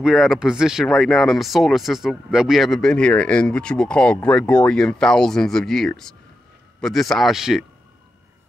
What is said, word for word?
We're at a position right now in the solar system that we haven't been here in what you would call Gregorian thousands of years. But this is our shit.